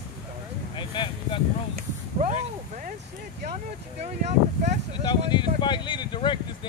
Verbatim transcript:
Hey, Matt, we got the rollers. Roll, man. Shit. Y'all know what you're doing. Y'all professionals. We thought we needed Spike Lee to direct this.